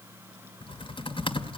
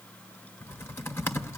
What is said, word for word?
(no speech)